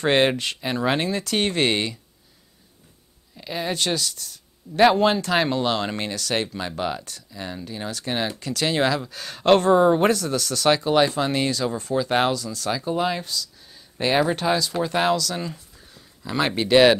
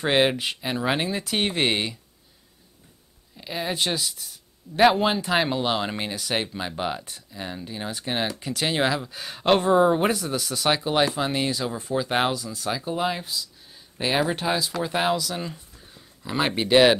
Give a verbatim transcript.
fridge and running the T V, it's just that one time alone, I mean, it saved my butt. And, you know, it's going to continue. I have over, what is it, this, the cycle life on these, over four thousand cycle lives. They advertise four thousand. I might be dead